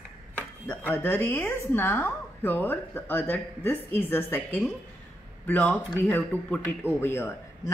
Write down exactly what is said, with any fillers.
The other is now here, the other, this is the second block we have to put it over here.